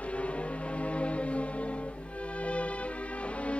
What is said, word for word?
(no speech)